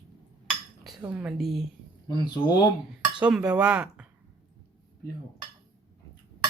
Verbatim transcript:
ส้มมันดีมันส้มส้มแปลว่าเปรี้ยว